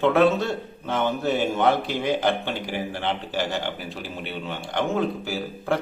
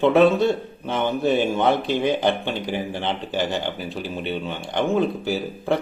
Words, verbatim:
தொடர்ந்து நான் வந்து என் வாழ்க்கையவே அர்ப்பணிக்கிறேன் இந்த நாட்டுக்காக அப்படின்னு சொல்லி முடிவு பண்ணுவாங்க. அவங்களுக்கு பேர்